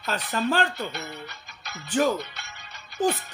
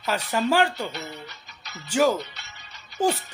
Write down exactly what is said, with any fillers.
असमर्थ हो जो उस